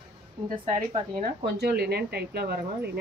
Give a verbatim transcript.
இந்த saree பாத்தீங்கன்னா கொஞ்சம் லினன் டைப்ல வருங்க.